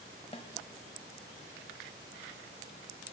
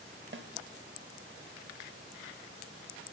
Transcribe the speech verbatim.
(no speech)